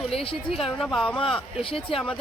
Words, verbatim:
চলে এসেছি, কারণ বাবা মা এসেছে আমাদের